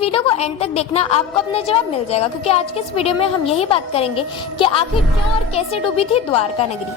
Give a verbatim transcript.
Video को and तक देखना, आपको अपना जवाब मिल जाएगा, क्योंकि आज के इस वीडियो में हम यही बात करेंगे कि आखिर क्यों और कैसे डूबी थी द्वारका नगरी।